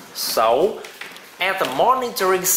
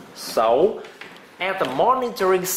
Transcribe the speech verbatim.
So, at the monitoring